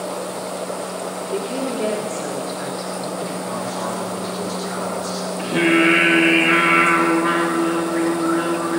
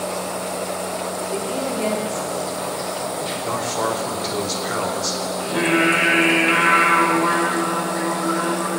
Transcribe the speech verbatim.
How far from Tilly's palace?